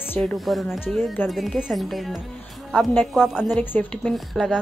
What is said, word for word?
Straight ऊपर होना चाहिए गर्दन के सेंटर में। अब नेक को आप अंदर एक सेफ्टी पिन लगा